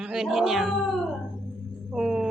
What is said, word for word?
เอิ้นเฮ็ดหยังโอ้